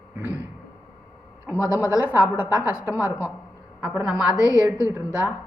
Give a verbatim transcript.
முத முதல்ல சாப்பிடத்தான் கஷ்டமாக இருக்கும். அப்புறம் நம்ம அதே எடுத்துக்கிட்டு இருந்தால்